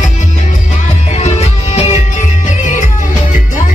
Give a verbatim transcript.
(no speech)